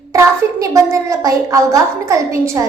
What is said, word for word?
Traffic నిబంధనలపై అవగాహన కల్పించారు.